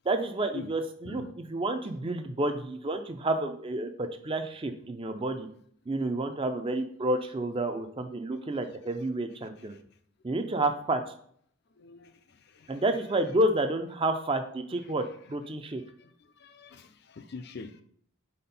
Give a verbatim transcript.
That is why if you're look, if you want to build body, if you want to have a, a particular shape in your body, you know, you want to have a very broad shoulder or something looking like a heavyweight champion, you need to have fat. And that is why those that don't have fat, they take what? Protein shake. Protein shake.